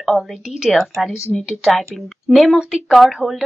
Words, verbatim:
all the details that is you need to type in name of the card holder,